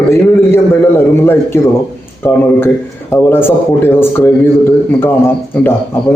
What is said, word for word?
ഈ വീഡിയോക്ക് എന്തായാലും എല്ലാവരും ഒന്ന് ലൈക്ക് ചെയ്തോളൂ കാണുന്നവർക്ക്, അതുപോലെ സപ്പോർട്ട് ചെയ്യുക, സബ്സ്ക്രൈബ് ചെയ്തിട്ട് കാണാം കേട്ടോ. അപ്പോൾ